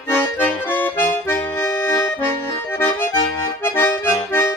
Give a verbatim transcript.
(no speech)